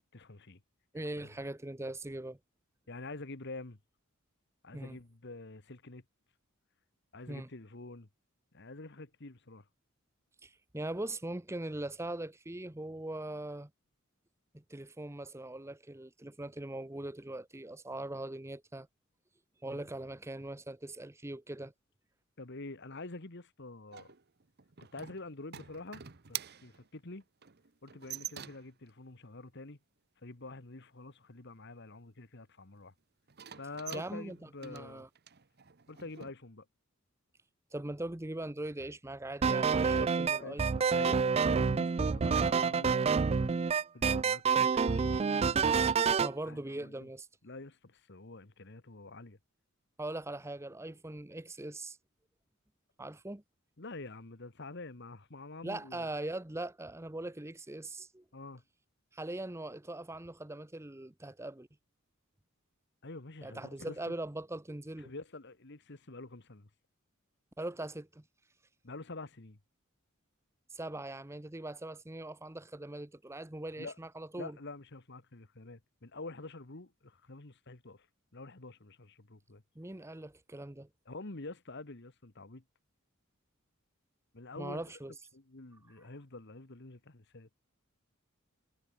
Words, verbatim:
تفهم فيه. ايه الحاجات اللي انت عايز تجيبها؟ يعني عايز اجيب رام، عايز مم. اجيب آه، سلك نت، عايز اجيب مم. تليفون، يعني عايز اجيب حاجات كتير بصراحة. يعني بص، ممكن اللي اساعدك فيه هو التليفون مثلا. اقول لك التليفونات اللي موجودة دلوقتي اسعارها دنيتها، واقول طب لك على مكان مثلا تسأل فيه وكده. طب ايه، انا عايز اجيب يا اسطى، كنت عايز اجيب اندرويد بصراحة بس فكتني. قلت بما ان كده كده اجيب تليفون ومشغله تاني، فاجيب بقى واحد نضيف وخلاص واخليه بقى معايا بقى العمر، كده كده هدفع مرة واحدة. يا فقلت عم طب اجيب آه، ما قلت اجيب ايفون بقى. طب ما انت ممكن تجيب اندرويد يعيش معاك عادي يعني، مش شرط ان الايفون بجد معاك فاكس. ما برضه بيقدم يا اسطى. لا يا اسطى، بس هو امكانياته عالية. هقول لك على حاجة، الايفون اكس اس، عارفه؟ لا يا عم، ده تعبان مع مع لا معمول. ياد، لا انا بقول لك الاكس اس اه حاليا هو اتوقف عنه خدمات ال- بتاعت ابل. ايوه ماشي، يعني خدمات ايه تحديثات بس؟ ابل هتبطل تنزل له. بيصل الاكس اس بقاله كام سنة بس؟ بقاله بتاع ستة. بقاله سبع سنين. سبعة يا عم، انت تيجي بعد سبع سنين يقف عندك خدمات، انت بتقول عايز موبايل يعيش لا معاك على لا طول. لا، مش هيقف معاك خدمات من اول حداشر برو. الخدمات مستحيل تقف من اول حداشر، مش حداشر برو كمان. مين قال لك الكلام ده؟ هم يا اسطى ابل، يا اسطى انت عبيط. من ما اول اعرفش حداشر بس. بتنزل، هيفضل هيفضل ينزل تحديثات.